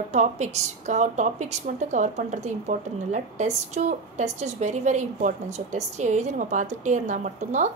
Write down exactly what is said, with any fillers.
Topics topics மட்டும் cover பண்ணுறது important இல்லை, டெஸ்ட்டும் test is very very important. So test எழுதி நம்ம பார்த்துக்கிட்டே இருந்தால் மட்டும்தான்